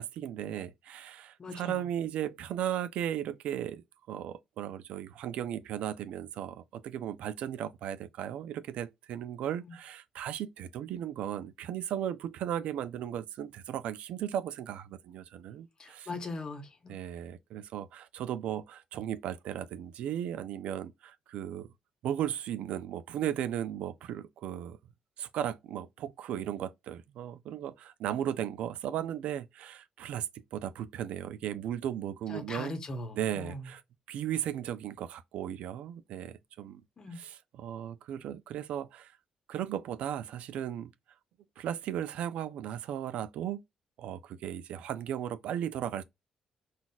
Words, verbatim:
틱인데 맞아요. 사람이 이제 편하게 이렇게 어 뭐라 그러죠? 이 환경이 변화되면서 어떻게 보면 발전이라고 봐야 될까요? 이렇게 되 되는 걸 음. 다시 되돌리는 건 편의성을 불편하게 만드는 것은 되돌아가기 힘들다고 생각하거든요, 저는. 맞아요. 네. 그래서 저도 뭐 종이 빨대라든지 아니면 그 먹을 수 있는 뭐 분해되는 뭐 풀 그 숟가락 뭐 포크 이런 것들 어 그런 거 나무로 된 거 써 봤는데 플라스틱보다 불편해요. 이게 물도 다 머금으면 다르죠. 네. 어. 비위생적인 것 같고 오히려 네 좀 음. 어 그러 그래서 그런 것보다 사실은 플라스틱을 사용하고 나서라도 어 그게 이제 환경으로 빨리 돌아갈